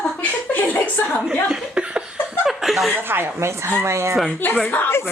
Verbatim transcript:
เลขสามยังน้องจะถ่ายออกไหมทำไมอะเลขสาม